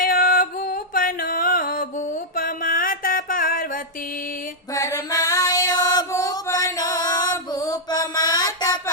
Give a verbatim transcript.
ભૂપનો ભૂપ માતા પાર્વતી ભરમાયો ભૂપનો ભૂપ માતા